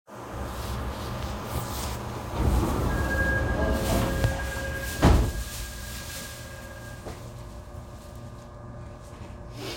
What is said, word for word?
(no speech)